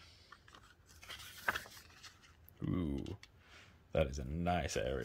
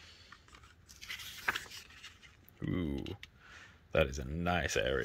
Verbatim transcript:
Ooh, that is a nice area.